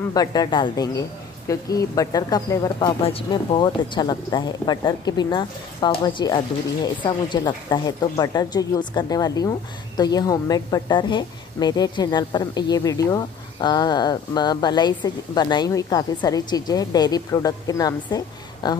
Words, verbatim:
Butter डाल देंगे क्योंकि बटर का फ्लेवर पाव भाजी में बहुत अच्छा लगता है। बटर के बिना पाव भाजी अधूरी है, ऐसा मुझे लगता है। तो बटर जो यूज़ करने वाली हूँ तो ये होममेड बटर है। मेरे चैनल पर ये वीडियो मलाई से बनाई हुई काफ़ी सारी चीज़ें हैं, डेयरी प्रोडक्ट के नाम से